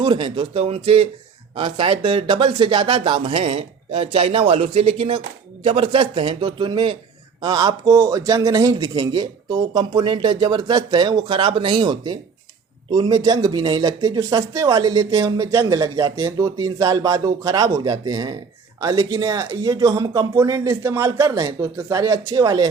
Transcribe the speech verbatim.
दूर हैं दोस्तों, उनसे शायद डबल से ज़्यादा दाम हैं चाइना वालों से, लेकिन ज़बरदस्त हैं दोस्तों। उनमें आपको जंग नहीं दिखेंगे, तो कंपोनेंट ज़बरदस्त हैं, वो ख़राब नहीं होते, तो उनमें जंग भी नहीं लगते। जो सस्ते वाले लेते हैं उनमें जंग लग जाते हैं, दो तीन साल बाद वो ख़राब हो जाते हैं। लेकिन ये जो हम कंपोनेंट इस्तेमाल कर रहे हैं दोस्तों सारे अच्छे वाले हैं।